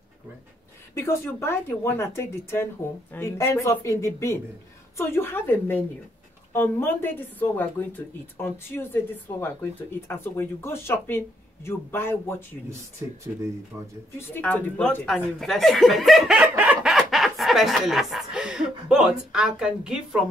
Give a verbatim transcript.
Right. Because you buy the one and take the ten home, and it ends up in the bin. bin. So you have a menu. On Monday, this is what we are going to eat. On Tuesday, this is what we are going to eat. And so when you go shopping, you buy what you, you need. You stick to the budget. You stick I'm to the budget. I'm not an investment specialist. But I can give from